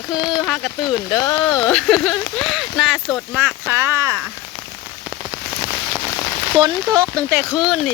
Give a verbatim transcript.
คือฮากระตื่นเด้อ หน้าสดมากค่ะฝนตกตั้งแต่คืนนี่